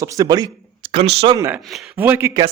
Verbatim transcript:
सबसे बड़ी कंसर्न है वो है कि कैसे